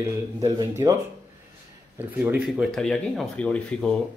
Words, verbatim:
del veintidós. El frigorífico estaría aquí, un frigorífico